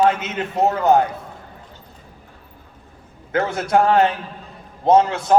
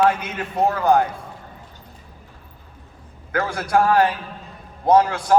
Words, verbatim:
I needed for life. There was a time Juan Rosado